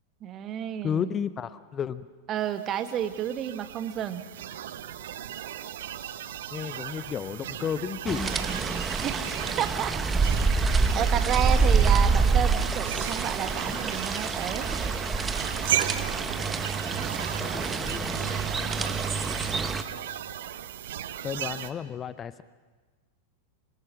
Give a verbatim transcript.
Cứ Ê. đi mà không dừng. Ờ, cái gì cứ đi mà không dừng? Nghe giống như kiểu động cơ vĩnh cửu. Ở thật ra thì uh, động cơ vĩnh cửu không phải là cái mình nói tới. Tôi đoán nó là một loại tài sản.